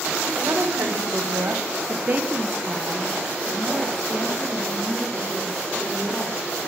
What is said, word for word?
Another principle here, the baking style is more expensive than the music is.